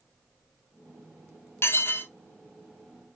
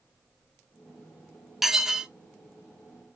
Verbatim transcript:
(no speech)